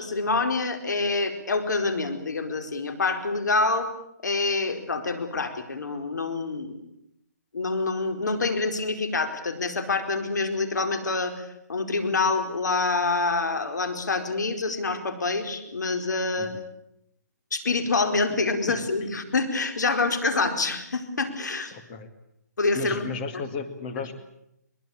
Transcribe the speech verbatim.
A cerimónia é, é o casamento, digamos assim. A parte legal é, pronto, é burocrática, não, não, não, não, não tem grande significado. Portanto, nessa parte vamos mesmo literalmente a, a um tribunal lá, lá nos Estados Unidos, assinar os papéis, mas uh, espiritualmente, digamos assim, já vamos casados. Okay. Podia mas, ser... Mas vais fazer... Mas vais...